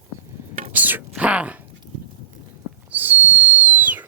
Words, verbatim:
Ha!